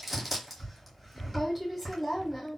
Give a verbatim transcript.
Why would you be so loud now?